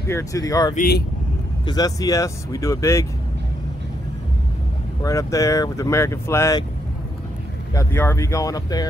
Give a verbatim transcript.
Here to the R V, because S C S, we do it big. Right up there with the American flag. Got the R V going up there.